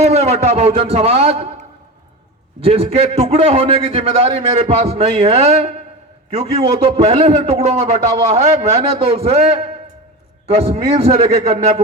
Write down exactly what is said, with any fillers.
में बटा बहुजन समाज, जिसके टुकड़े होने की जिम्मेदारी मेरे पास नहीं है, क्योंकि वो तो पहले से टुकड़ों में बटा हुआ है। मैंने तो उसे कश्मीर से लेकर कन्याकुमारी